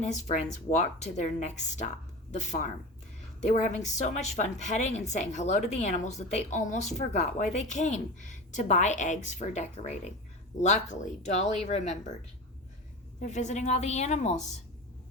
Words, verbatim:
and his friends walked to their next stop, the farm. They were having so much fun petting and saying hello to the animals that they almost forgot why they came, to buy eggs for decorating. Luckily, Dolly remembered. They're visiting all the animals.